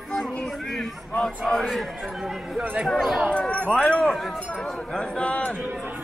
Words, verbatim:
Mario! Well done!